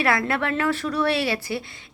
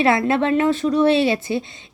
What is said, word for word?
রান্নাবান্নাও শুরু হয়ে গেছে।